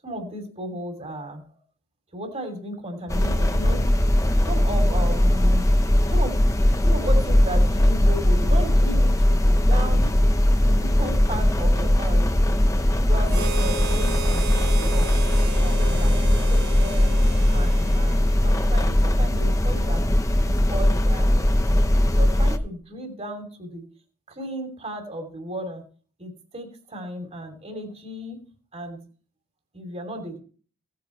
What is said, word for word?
some of these boreholes are, the water is being contaminated. You know, some of um some of some of what things that digging borehole, you don't really need to go down different parts of the earth to go and look for some of these um contaminated air and and sometimes sometimes because you are going to exploit and you're trying to drill down to the clean part of the water, it takes time and energy, and if you're not the